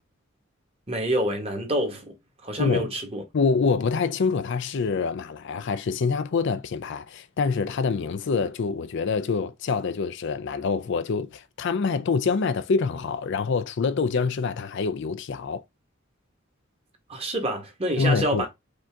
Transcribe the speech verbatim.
没有诶，南豆腐好像没有我吃过。我我不太清楚它是马来还是新加坡的品牌，但是它的名字就我觉得就叫的就是南豆腐，就它卖豆浆卖的非常好，然后除了豆浆之外，它还有油条。啊，是吧？那你下次对对，要把